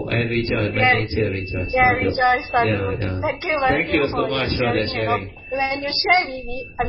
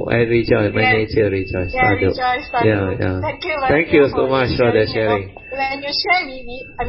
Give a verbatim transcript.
I rejoice. My yes. nature rejoice. Yeah, rejoice. Yeah, yeah. Thank you very Thank you so much for the sharing. When you share, we, we